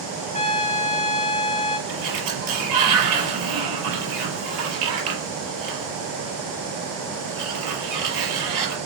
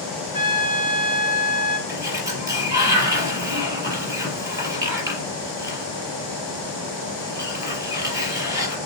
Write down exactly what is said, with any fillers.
(no speech)